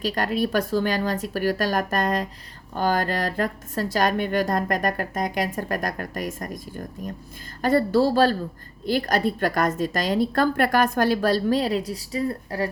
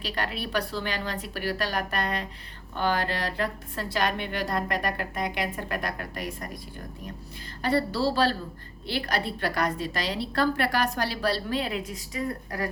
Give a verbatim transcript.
के कारण ये पशुओं में आनुवंशिक परिवर्तन लाता है और रक्त संचार में व्यवधान पैदा करता है, कैंसर पैदा करता है, ये सारी चीज़ें होती हैं। अच्छा, दो बल्ब एक अधिक प्रकाश देता है, यानी कम प्रकाश वाले बल्ब में रेजिस्टेंस